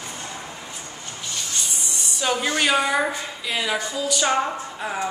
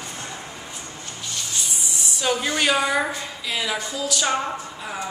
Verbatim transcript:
So here we are in our cold shop. Um,